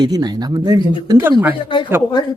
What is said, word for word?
ที่ไหนนะมันเรื่องใหม่